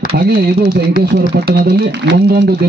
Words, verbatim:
ಹಾಗೆ ಇದು ಇಂಕೇಶ್ವರ ಪಟ್ಟಣದಲ್ಲಿ ಮುಂದೊಂದು